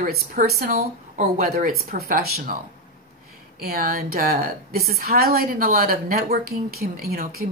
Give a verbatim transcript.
it's personal or whether it's professional. And uh, this is highlighting a lot of networking, you know,